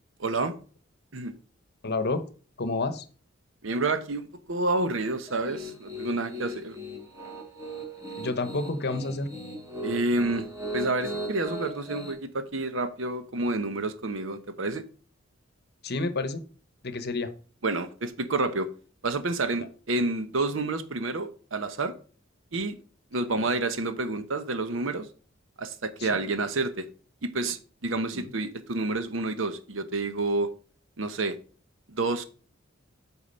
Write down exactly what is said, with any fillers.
Hola, Hola, bro. ¿Cómo vas? miembro aquí un poco aburrido, ¿sabes? No tengo nada que hacer. Yo tampoco. ¿Qué vamos a hacer? Em, pues a ver si querías jugar, no sé, un jueguito aquí rápido como de números conmigo, ¿te parece? Sí, me parece. ¿De qué sería? Bueno, te explico rápido. Vas a pensar en, en dos números primero, al azar, y nos vamos a ir haciendo preguntas de los números hasta que Sí. alguien acerte. Y pues, digamos, si tu, tu número es uno y dos, y yo te digo, no sé, dos